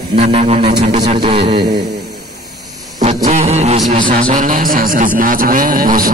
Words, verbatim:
नन्हे मुन्ने छोटे छोटे बच्चे इसमें शामिल हैं सांस्कृतिक नाच में।